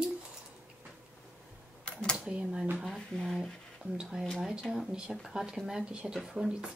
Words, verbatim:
und drehe mein Rad mal um drei weiter. Und ich habe gerade gemerkt, ich hätte vorhin die